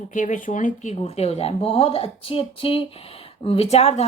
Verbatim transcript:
सूखे हुए शोणित की घूरते हो जाएं। बहुत अच्छी अच्छी विचारधारा